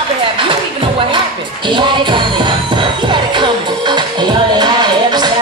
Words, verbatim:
You don't even know what happened. He had it coming. He had it coming.